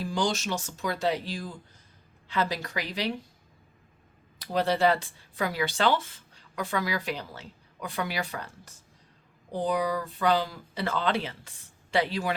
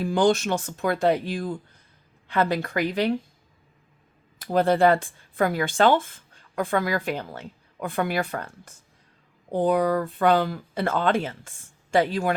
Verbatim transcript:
emotional support that you have been craving, whether that's from yourself or from your family or from your friends or from an audience that you weren't